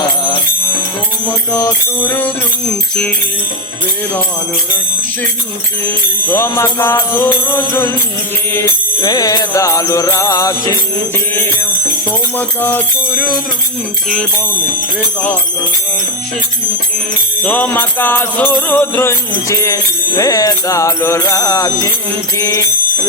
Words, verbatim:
సోమకాసురు దృంచి వేదాలు రక్షించి సోమకాసురు దృంచి వేదాలు రక్షించి సోమకాసురు దృంచి వేదాలు రక్షించి సోమకాసురు దృంచి వేదాలు రక్షించి